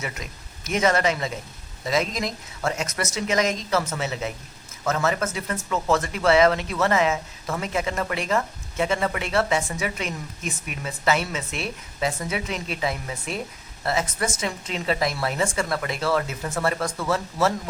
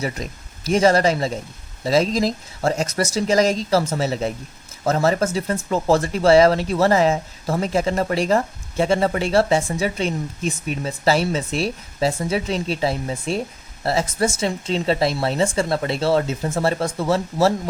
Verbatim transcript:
Tray, ये ज़्यादा time लगाएगी लगाएगी कि नहीं, और एक्सप्रेस ट्रेन क्या लगाएगी, कम समय लगाएगी। और हमारे पास डिफरेंस पॉजिटिव आया है, यानी कि वन आया है, तो हमें क्या करना पड़ेगा क्या करना पड़ेगा पैसेंजर ट्रेन की स्पीड में टाइम में से पैसेंजर ट्रेन के टाइम में से एक्सप्रेस ट्रेन ट्रेन का टाइम माइनस करना पड़ेगा, और डिफरेंस हमारे पास तो वन वन